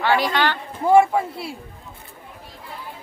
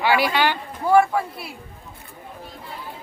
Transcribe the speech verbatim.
आणि हा मोरपंखी